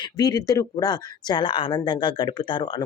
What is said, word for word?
వీరిద్దరూ కూడా చాలా ఆనందంగా గడుపుతారు అను